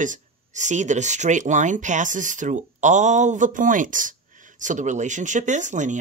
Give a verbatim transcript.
is see that a straight line passes through all the points. So the relationship is linear.